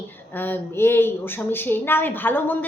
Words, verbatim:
এই, ওর স্বামী সেই, না আমি ভালো মন্দ